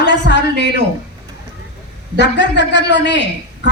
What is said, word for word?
చాలా సార్లు నేను దగ్గర దగ్గరలోనే